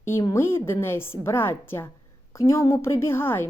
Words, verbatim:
І ми днесь, браття, к ньому прибігаємо.